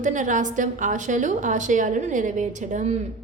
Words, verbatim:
నూతన రాష్ట్రం ఆశలు ఆశయాలను నెరవేర్చడం.